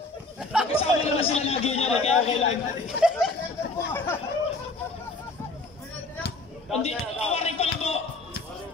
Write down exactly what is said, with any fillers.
Kasama naman sila lagi niya rin, kaya okay lang. Hindi, awarin ko lang po.